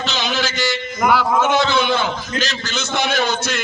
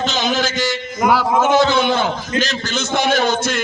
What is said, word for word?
అందరికీ నా పాదాభివందనం. నేను పిలుస్తానే వచ్చి